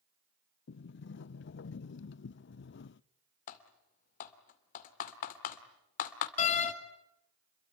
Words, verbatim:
(no speech)